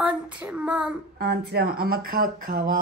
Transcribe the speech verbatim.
Antrenman. Antrenman ama kalk kahvaltı.